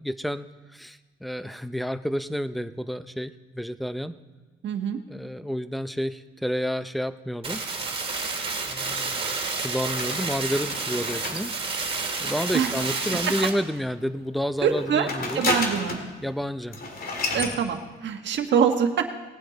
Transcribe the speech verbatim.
Geçen, eee, bir arkadaşın evindeydik. O da şey, vejetaryen. Hı hı. Eee, o yüzden şey, tereyağı şey yapmıyordu, kullanmıyordu. Margarin sürüyordu ekmeğe. Bana da ikram etti. Ben de yemedim yani. Dedim bu daha zararlı Türk mü, değil mi diye. yabancı mı? Yabancı. Evet, tamam. Şimdi oldu.